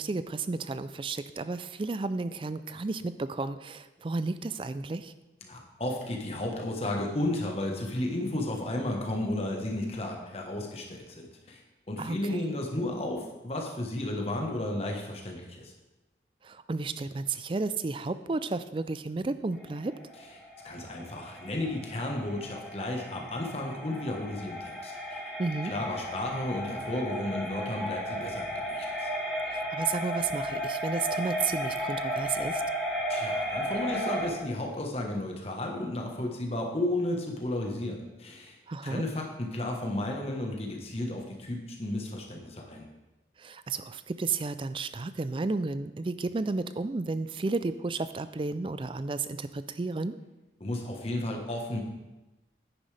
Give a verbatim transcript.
wichtige Pressemitteilung verschickt, aber viele haben den Kern gar nicht mitbekommen. Woran liegt das eigentlich? Oft geht die Hauptaussage unter, weil zu viele Infos auf einmal kommen oder sie nicht klar herausgestellt sind. Und Ah, viele nehmen okay. das nur auf, was für sie relevant oder leicht verständlich ist. Und wie stellt man sicher, dass die Hauptbotschaft wirklich im Mittelpunkt bleibt? Das ist ganz einfach. Nenne die Kernbotschaft gleich am Anfang und wiederhole sie im Text. Mit Mhm. klarer Sprache und hervorgehobenen Wörtern bleibt sie besser im Gedächtnis. Aber sag mal, was mache ich, wenn das Thema ziemlich kontrovers ist? Tja, dann formulierst du am besten die Hauptaussage neutral und nachvollziehbar, ohne zu polarisieren. Trenne Aha. Fakten klar von Meinungen und geh gezielt auf die typischen Missverständnisse ein. Also oft gibt es ja dann starke Meinungen. Wie geht man damit um, wenn viele die Botschaft ablehnen oder anders interpretieren? Du musst auf jeden Fall offen